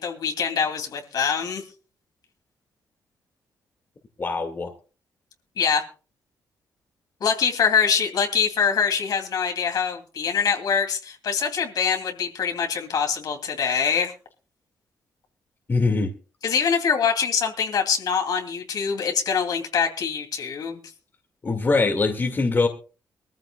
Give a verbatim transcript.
the weekend I was with them. Wow. Yeah. Lucky for her, she lucky for her, she has no idea how the internet works, but such a ban would be pretty much impossible today. Because even if you're watching something that's not on YouTube, it's gonna link back to YouTube. Right, like you can go